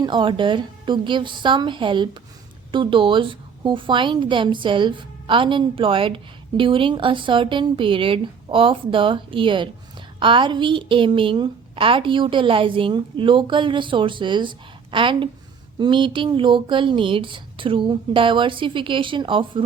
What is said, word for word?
in order to give some help to those who find themselves unemployed during a certain period of the year. Are we aiming at utilizing local resources and meeting local needs through diversification of